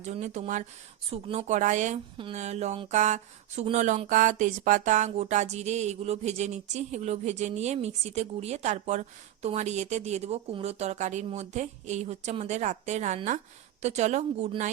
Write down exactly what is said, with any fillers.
জন্য তোমার শুকনো কড়াইয়ে লঙ্কা শুকনো লঙ্কা তেজপাতা গোটা জিরে এগুলো ভেজে নিচ্ছি। এগুলো ভেজে নিয়ে মিক্সিতে গুঁড়িয়ে তারপর তোমার ইয়েতে দিয়ে দেবো কুমড়োর তরকারির মধ্যে। এই হচ্ছে আমাদের রাতের রান্না। তো চলো, গুড নাইট।